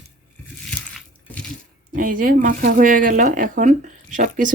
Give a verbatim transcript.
এই যে মাখা হয়ে গেল। এখন সব কিছু